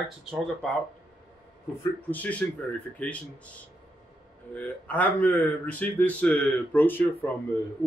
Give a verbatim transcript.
like to talk about position verifications. Uh, I have uh, received this uh, brochure from uh,